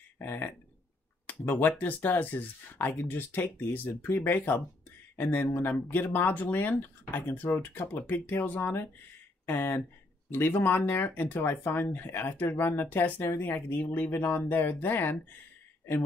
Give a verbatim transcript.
Uh, but what this does is I can just take these and pre-bake them, and then when I get a module in, I can throw a couple of pigtails on it and leave them on there until I find, after running a test and everything, I can even leave it on there then.